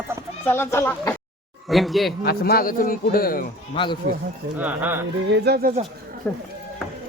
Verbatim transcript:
चला चला असं मागं चलून पुढं मागं जा जा जा